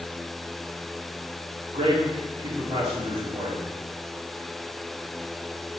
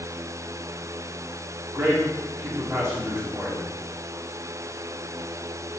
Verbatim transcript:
Great, keep the passengers quiet.